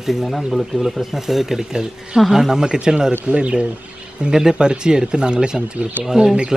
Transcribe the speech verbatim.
பார்த்தீங்கன்னா உங்களுக்கு இவ்வளோ ஃப்ரெஷ்னஸாகவே கிடைக்காது. ஆனால் நம்ம கிச்சனில் இருக்குல்ல இந்த இங்கேருந்தே பறித்து எடுத்து நாங்களே சமைச்சு கொடுப்போம். இன்னைக்கு